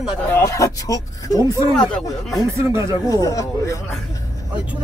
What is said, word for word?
나잖아. 아, 저 몸 쓰는 하자고요. 몸 쓰는 거 하자고. 어, 아니,